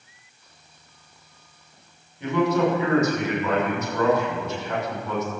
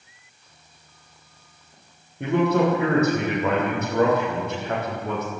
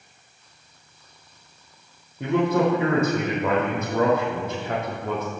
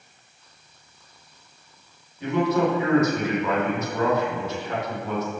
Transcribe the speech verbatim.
He looked up irritated by the interruption which Captain Blizzard